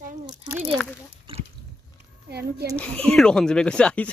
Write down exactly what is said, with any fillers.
দিদি রহন যাবে কোথায়